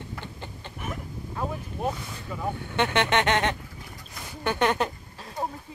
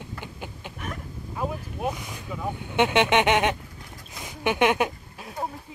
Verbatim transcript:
I went to walk and you got off.